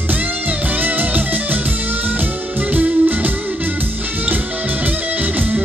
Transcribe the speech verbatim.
(no speech)